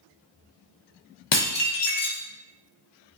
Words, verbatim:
(no speech)